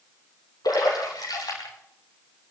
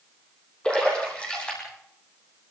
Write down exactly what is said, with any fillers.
(no speech)